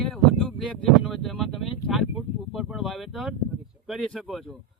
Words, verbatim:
વધુ બ્લેક જમીન હોય તો એમાં તમે ચાર ફૂટ ઉપર પણ વાવેતર કરી શકો છો।